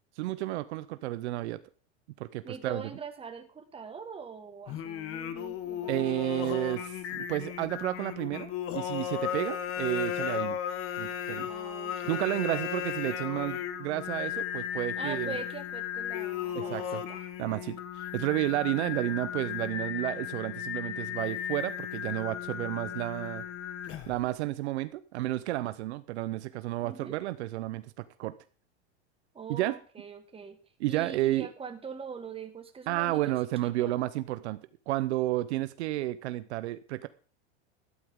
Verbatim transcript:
Eso es mucho mejor con los cortadores de Navidad. Porque pues ¿Y claro. ¿Puedo engrasar el cortador o así? Eh, pues haz la prueba con la primera. Y si se te pega, eh, échale ahí. Nunca lo engrases porque si le echas más grasa a eso, pues puede que... Ah, puede que afecte la... Exacto, la masita. Es preferible la harina. En la harina, pues la harina, la, el sobrante simplemente va a ir fuera porque ya no va a absorber más la, la masa en ese momento. A menos que la masa, ¿no? Pero en ese caso no va a absorberla, entonces solamente es para que corte. Oh, ¿Y ya? Ok, ok. Y ya... ¿Y, eh, ¿y a cuánto lo, lo dejo? Es que ah, bueno, se me olvidó lo más importante. Cuando tienes que calentar... El, preca...